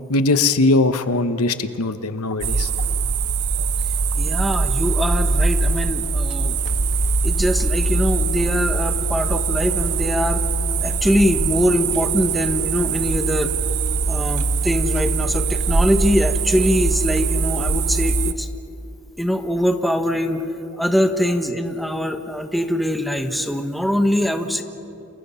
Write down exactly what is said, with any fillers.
We just see our phone, just ignore them nowadays. Yeah, you are right. I mean, uh, it's just like you know they are a part of life, and they are actually more important than you know any other uh, things right now. So technology actually is like you know I would say it's you know overpowering other things in our day to day life. So not only I would say